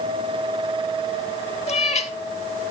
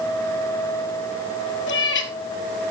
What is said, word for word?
(no speech)